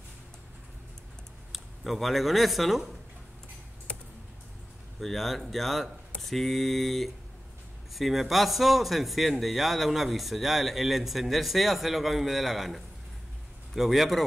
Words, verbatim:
¿Nos vale con eso, no? Pues ya, ya, si, si me paso, se enciende, ya da un aviso, ya el, el encenderse hace lo que a mí me dé la gana. Lo voy a probar.